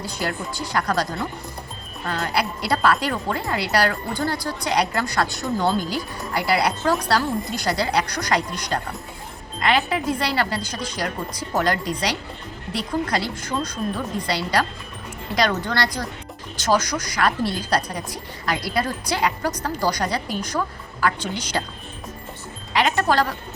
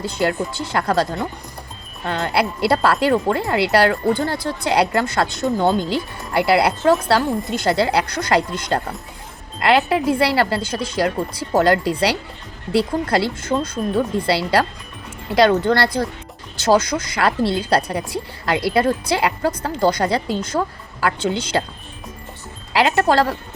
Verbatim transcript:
Share করছি শাখা বাঁধানো। এক এটা পাতের ওপরে, আর এটার ওজন আছে হচ্ছে এক গ্রাম সাতশো ন মিলির, আর এটার অ্যাপ্রক্স দাম উনত্রিশ হাজার একশো সাঁত্রিশ টাকা। আর একটা ডিজাইন আপনাদের সাথে শেয়ার করছি, পলার ডিজাইন। দেখুন খালি ভীষণ সুন্দর ডিজাইনটা। এটার ওজন আছে ছশো সাত মিলির কাছাকাছি, আর এটার হচ্ছে অ্যাপ্রক্স দাম দশ হাজার তিনশো আটচল্লিশ টাকা। আর একটা পলা